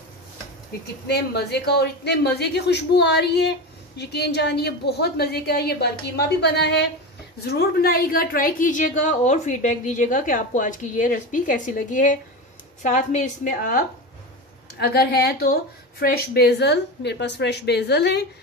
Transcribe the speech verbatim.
ये कितने मजे का और इतने मजे की खुशबू आ रही है, यकीन जानिए बहुत मजे का। ये बारकीमा भी बना है, जरूर बनाइएगा, ट्राई कीजिएगा और फीडबैक दीजिएगा कि आपको आज की ये रेसिपी कैसी लगी है। साथ में इसमें आप अगर हैं तो फ्रेश बेसल, मेरे पास फ्रेश बेसल है,